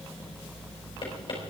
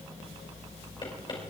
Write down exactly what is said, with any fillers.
(no speech)